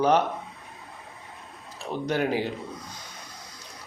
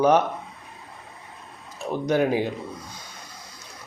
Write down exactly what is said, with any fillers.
ഉദ്ധരണികൾ.